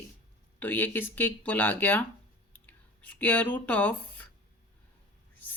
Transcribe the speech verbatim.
तो ये किसके इक्वल आ गया, स्क्वायर रूट ऑफ